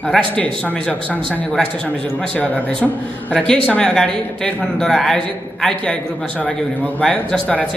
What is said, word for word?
राष्ट्रिय संयोजक सँगसँगैको राष्ट्रिय संयोजक रूपमा सेवा गर्दैछौँ र केही समय अगाडि टेलिफोनद्वारा आयोजित आइकेआई ग्रुपमा सहभागी हुने मौका पायो, जसद्वारा